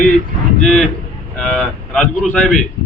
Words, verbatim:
जे राजगुरू साहेब आहे